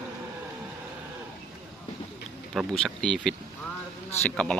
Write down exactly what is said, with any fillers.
Prabu Sakti Fit Singkapalo.